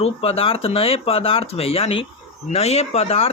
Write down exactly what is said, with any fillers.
रूप पदार्थ नए पदार्थ में, यानी नए पदार्थ